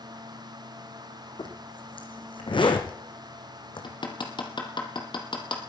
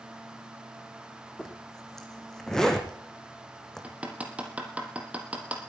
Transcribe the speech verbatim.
(no speech)